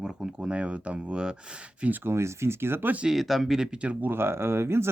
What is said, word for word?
рахунку вона там в фінському фінській затоці, там біля Петербурга. Він